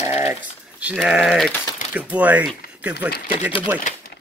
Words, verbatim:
Snacks, snacks. Good boy, good boy, good, good boy.